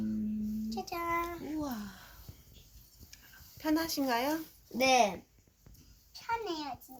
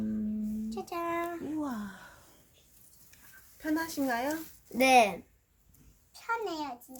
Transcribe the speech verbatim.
짜잔. 우와. 편하신가요? 네. 편해요, 진짜.